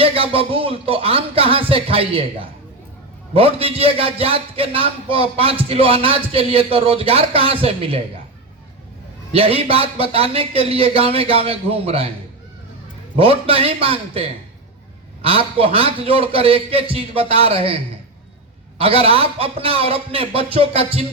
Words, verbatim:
बबूल तो आम कहां से खाइएगा? वोट दीजिएगा जात के नाम पर पांच किलो अनाज के लिए तो रोजगार कहां से मिलेगा? यही बात बताने के लिए गांवे गांवे घूम रहे हैं। वोट नहीं मांगते हैं, आपको हाथ जोड़कर एक एक चीज बता रहे हैं। अगर आप अपना और अपने बच्चों का चिंता